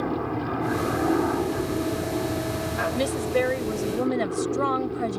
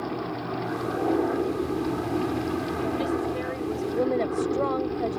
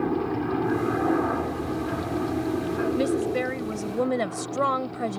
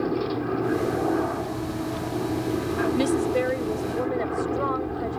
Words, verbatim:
Missus Berry was a woman of strong prejudice.